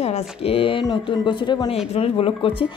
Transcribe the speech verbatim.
আর আজকে নতুন বছরে মানে এই ধরনের ব্লগ করছি।